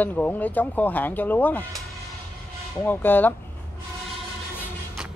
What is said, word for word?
Lên ruộng để chống khô hạn cho lúa nè, cũng ok lắm.